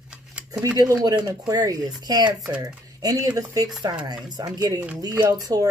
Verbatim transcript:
Could be dealing with an Aquarius, Cancer, any of the fixed signs. I'm getting Leo, Taurus.